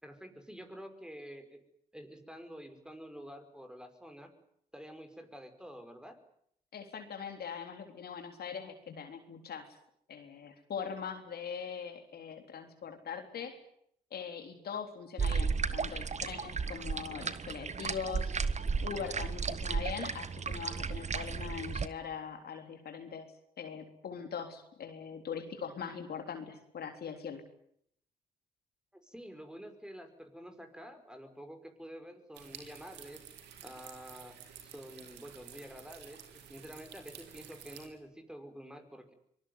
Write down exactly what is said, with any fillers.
Perfecto, sí, yo creo que eh, eh, estando y buscando un lugar por la zona, estaría muy cerca de todo, ¿verdad? Exactamente, además lo que tiene Buenos Aires es que tenés muchas eh, formas de eh, transportarte eh, y todo funciona bien, tanto el tren como los colectivos, Uber también funciona bien, así que no vas a tener problema en llegar a, a los diferentes eh, puntos eh, turísticos más importantes, por así decirlo. Sí, lo bueno es que las personas acá, a lo poco que pude ver, son muy amables, ah, son, bueno, muy agradables. Sinceramente, a veces pienso que no necesito Google Maps porque